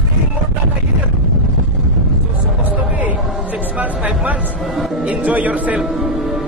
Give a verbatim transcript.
Three more than a year. So supposed to be six months, five months. Enjoy yourself.